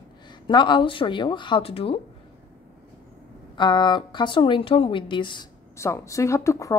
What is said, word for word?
Now I will show you how to do a custom ringtone with this song. So you have to crop